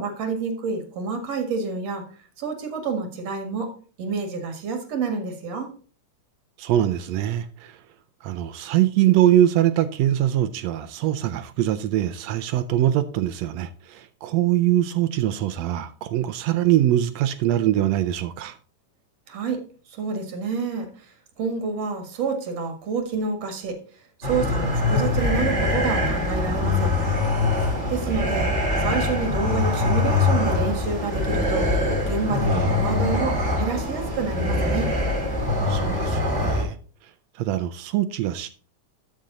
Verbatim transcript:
わかりにくい細かい手順や装置ごとの違いもイメージがしやすくなるんですよ。そうなんですね。あの、最近導入された検査装置は操作が複雑で最初は戸惑ったんですよね。こういう装置の操作は今後さらに難しくなるんではないでしょうか。はい、そうですね。今後は装置が高機能化し、操作も複雑になることが考えられます。ですので、最初に動画やシミュレーションで練習ができると、現場での戸惑いも減らしやすくなりますね。そうですよね。ただ、あの、装置がし